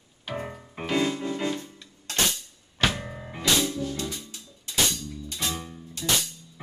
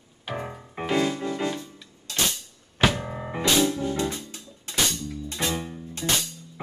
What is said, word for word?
(no speech)